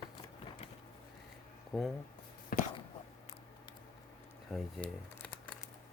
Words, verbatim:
고, 자 이제